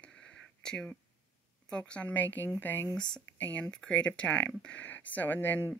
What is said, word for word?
to focus on making things and creative time. So, and then